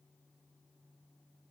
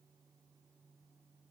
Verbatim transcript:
(no speech)